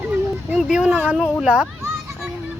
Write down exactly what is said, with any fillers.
Yung view ng ano ulap.